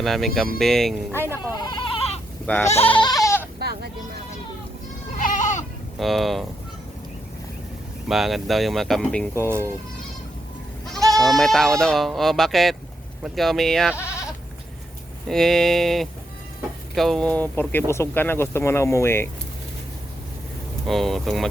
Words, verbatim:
Naming kambing. Ay nako. Babang. Bangad yung mga kambing. Oh. Bangad daw yung mga kambing ko. Oh, may tao daw. Oh, oh bakit? Ba't ka umiiyak? Eh, ikaw, porke busog ka na, gusto mo na umuwi. Oh, itong